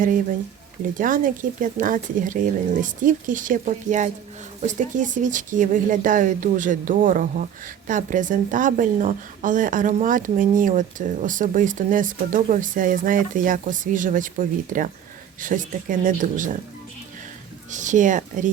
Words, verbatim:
гривень, льодяники п'ятнадцять гривень, листівки ще по п'ять. Ось такі свічки виглядають дуже дорого та презентабельно, але аромат мені от особисто не сподобався, і знаєте, як освіжувач повітря. Щось таке не дуже. Ще